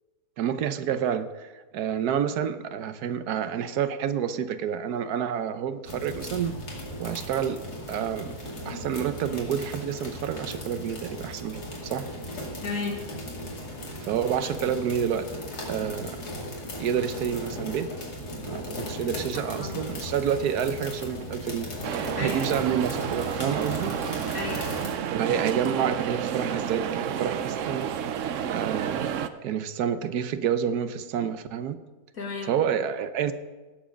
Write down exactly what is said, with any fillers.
كان ممكن يحصل كده فعلًا، آآ إنّما مثلًا آآ فاهم، آآ هنحسبها بحسبة بسيطة كده، أنا أنا أهو متخرّج مثلًا وهاشتغل آآ أحسن مُرتّب موجود لحد لسّه متخرّج عشرة آلاف جنيه تقريبًا أحسن مُرتّب صح؟ تمام. فهو بعشرة آلاف جنيه دلوقتي آآ يقدر يشتري مثلًا بيت؟ ما أعتقدش، يقدر يشتري شقة أصلًا، الشقة دلوقتي أقل حاجة بسبعمية ألف جنيه، هيجيب شقة منين مثلًا فاهمة قصدي؟ أيوه. طب هي هيجمّع تكاليف الفرح إزاي؟ تكاليف الفرح أصلًا آآ يعني في السما، تكاليف الجواز عمومًا في السما فاهمة؟ فهو تمام. أ أ أيًا